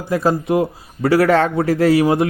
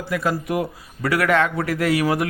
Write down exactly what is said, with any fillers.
ಕಂತು ಬಿಡುಗಡೆ ಆಗಿಬಿಟ್ಟಿದೆ. ಈ ಮೊದಲು